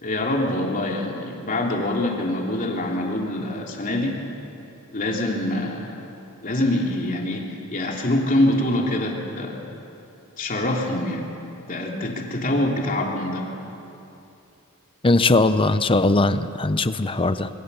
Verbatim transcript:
يا رب والله يعني بعد باقول لك المجهود اللي عملوه السنة دي لازم لازم ي يعني يقفّلوه بكام بطولة كده تشرّفهم يعني ت ت تتوّج بتعبهم ده. إن شاء الله، إن شاء الله هن هنشوف الحوار ده.